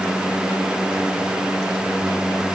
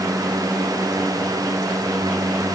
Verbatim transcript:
(no speech)